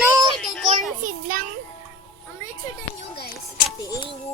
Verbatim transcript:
I'm richer than you guys.